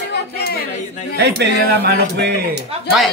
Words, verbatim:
Hey, pedí la mano, pues. Vaya.